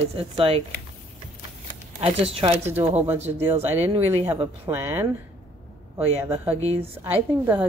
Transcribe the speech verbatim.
It's, it's like, I just tried to do a whole bunch of deals. I didn't really have a plan. Oh yeah, the Huggies. I think the Huggies